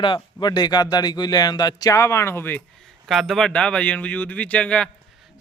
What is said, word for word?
ਵੱਡੇ ਕੱਦ ਵਾਲੀ ਕੋਈ ਲੈਣ ਦਾ ਚਾਹਵਾਨ ਹੋਵੇ, ਕੱਦ ਵੱਡਾ, ਵਜਨ ਵਜੂਦ ਵੀ ਚੰਗਾ,